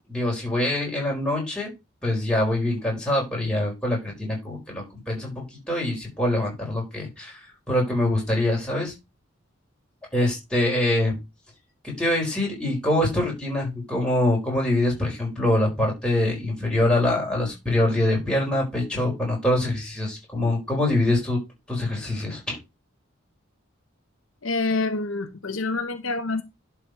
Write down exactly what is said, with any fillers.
Digo, si voy en la noche, pues ya voy bien cansado, pero ya con la creatina como que lo compensa un poquito y sí puedo levantar lo que, por lo que me gustaría, ¿sabes? Este, ¿qué te iba a decir? ¿Y cómo es tu rutina? ¿Cómo, cómo divides, por ejemplo, la parte inferior a la, a la superior, día de pierna, pecho, bueno, todos los ejercicios? ¿Cómo, cómo divides tú tus ejercicios? Em, pues yo normalmente hago más.